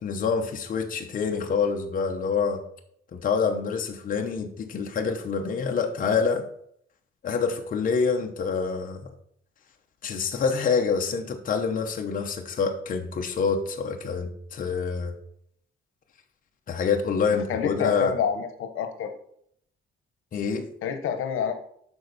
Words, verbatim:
نظام فيه سويتش تاني خالص بقى، اللي هو انت متعود على المدرس الفلاني يديك الحاجة الفلانية، لا تعالى احضر في كلية انت مش هتستفاد حاجة، بس انت بتعلم نفسك بنفسك، سواء كانت كورسات، سواء كانت آه، حاجات اونلاين بتخليك تعتمد بتاخدها. على نفسك اكتر. ايه. خليك تعتمد على